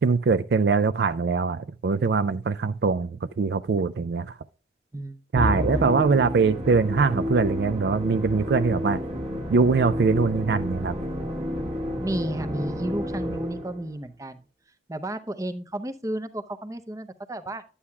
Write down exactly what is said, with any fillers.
ที่มันเกิดขึ้นแล้วแล้วผ่านมาแล้วอ่ะผมรู้สึกว่ามันค่อนข้างตรงกับที่เขาพูดอย่างเงี้ยครับอืมใช่แล้วแบบว่าเวลาไปเดินห้างกับเพื่อนอะไรเงี้ยเดี๋ยวมีจะมีเพื่อนที่แบบว่ายุให้เราซื้อนู่นนี่นั่นนะครับมีค่ะมีอีลูกชังรู้นี่ก็มีเหมือนกันแบบว่าตัวเองเขาไม่ซื้อนะตัวเขาเขาไม่ซื้อนะแต่เขาจะแบบว่า